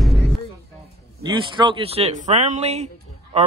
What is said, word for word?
You stroke your shit firmly